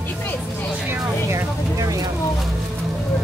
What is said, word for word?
Here, here we go.